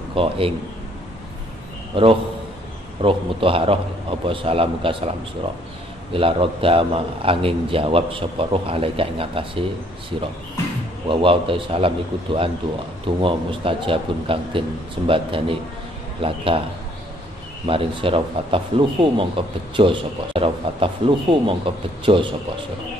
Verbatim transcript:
ko ing roh roh mutahharah apa salam ka salam sira ila radda angin jawab sapa roh alaika ing atase sira wa wa ta salam iku doan doa donga mustajabun kang den sembadane laka maring sira fatafluhu mongko bejo sapa sira fatafluhu mongko bejo sapa sira